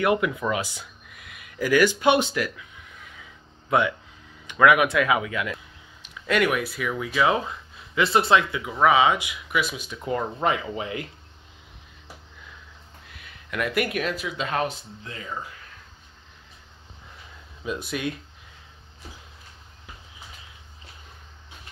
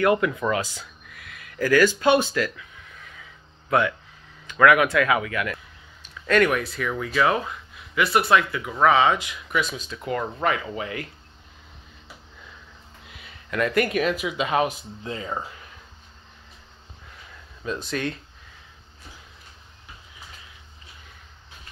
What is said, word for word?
open for us. It is posted, but we're not going to tell you how we got it. Anyways, here we go. This looks like the garage. Christmas decor right away. And I think you entered the house there. But see,